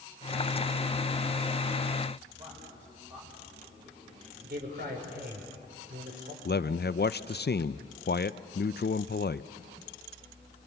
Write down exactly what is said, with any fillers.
Levin had watched the scene, quiet, neutral, and polite.